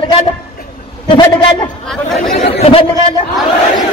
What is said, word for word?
ትፈልጋለህ ትፈልጋለህ ትፈልጋለህ